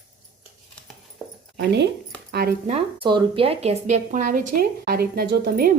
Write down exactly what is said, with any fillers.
અને આ રીતના સો રૂપિયા કેશબેક પણ આવે છે। આ રીતના જો તમે